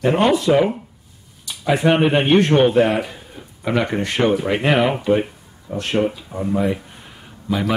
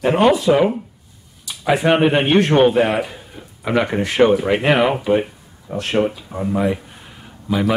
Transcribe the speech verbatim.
And also, I found it unusual that, I'm not going to show it right now, but I'll show it on my, my